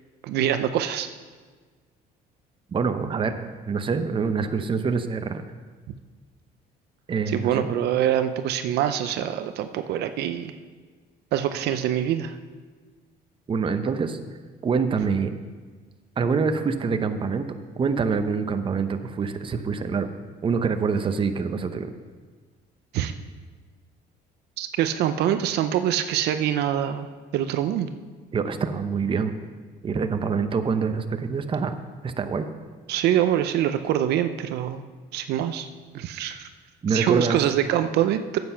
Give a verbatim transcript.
mirando cosas. Bueno, a ver, no sé, una excursión suele ser, Sí, eh, no bueno, sé. pero era un poco sin más, o sea, tampoco era aquí las vacaciones de mi vida. Bueno, entonces, cuéntame, ¿alguna vez fuiste de campamento? Cuéntame algún campamento que fuiste, si fuiste, claro. Uno que recuerdes así, que lo pasaste bien. Es que los campamentos tampoco es que sea aquí nada del otro mundo. Yo estaba muy bien. Ir de campamento cuando eras pequeño está, está guay. Sí, hombre, sí, lo recuerdo bien, pero sin más. ¿Me Hacíamos cosas recuerdas? de campamento.